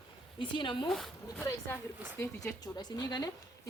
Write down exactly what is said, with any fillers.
isiin ammoo mutura isaa hir'isteeti jechuudha. Isinii galee